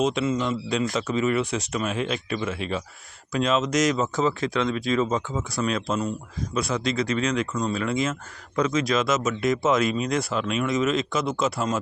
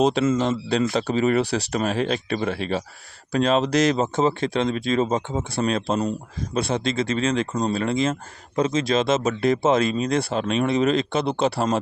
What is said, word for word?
ਦੋ ਤਿੰਨ ਦਿਨ ਤੱਕ ਵੀਰੋ ਜਿਹੜਾ ਸਿਸਟਮ ਹੈ ਇਹ ਐਕਟਿਵ ਰਹੇਗਾ। ਪੰਜਾਬ ਦੇ ਵੱਖ-ਵੱਖ ਖੇਤਰਾਂ ਦੇ ਵਿੱਚ ਵੀਰੋ ਵੱਖ-ਵੱਖ ਸਮੇਂ ਆਪਾਂ ਨੂੰ ਬਰਸਾਤੀ ਗਤੀਵਿਧੀਆਂ ਦੇਖਣ ਨੂੰ ਮਿਲਣਗੀਆਂ, ਪਰ ਕੋਈ ਜ਼ਿਆਦਾ ਵੱਡੇ ਭਾਰੀ ਮੀਂਹ ਦੇ ਅਸਾਰ ਨਹੀਂ ਹੋਣਗੇ ਵੀਰੋ। ਇੱਕਾ ਦੁੱਕਾ ਥਾਵਾਂ